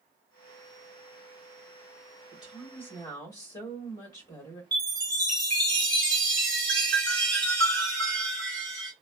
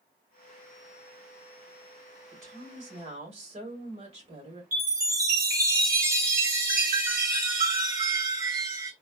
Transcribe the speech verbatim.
The tone is now so much better.